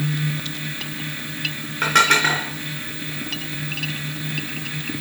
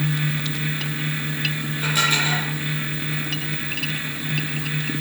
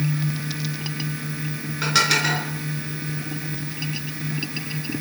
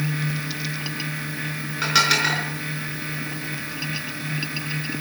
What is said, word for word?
(no speech)